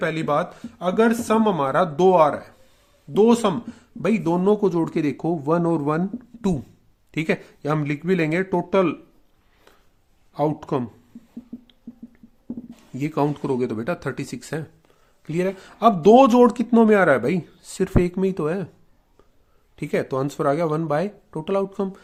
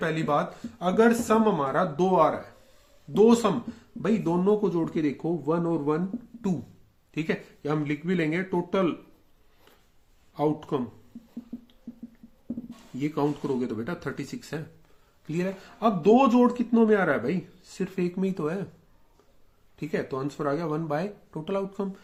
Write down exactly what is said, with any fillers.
पहली बात, अगर सम हमारा दो आ रहा है, दो सम, भाई दोनों को जोड़ के देखो, वन और वन टू, ठीक है, या हम लिख भी लेंगे टोटल आउटकम, ये काउंट करोगे तो बेटा थर्टी सिक्स है। क्लियर है। अब दो जोड़ कितनों में आ रहा है भाई, सिर्फ एक में ही तो है, ठीक है, तो आंसर आ गया वन बाय टोटल आउटकम।